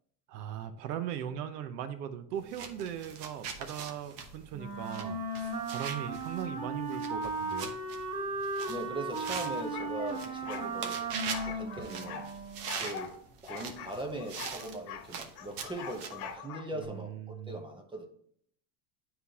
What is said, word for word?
아, 바람의 영향을 많이 받으면 또 해운대가 바다 근처니까 바람이 상당히 많이 불 것 같은데요. 네, 그래서 처음에 제가 택시를 할 때는 그 공, 바람에 타고 막 이렇게 막 너클 걸쳐 막 흔들려서 막 올 때가 많았거든요.